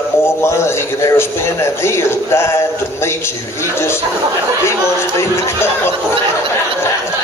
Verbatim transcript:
more money than he could ever spend, and he is dying to meet you. He just, he wants me to come over.